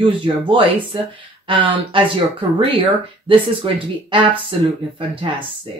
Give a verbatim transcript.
use your voice um, as your career, this is going to be absolutely fantastic.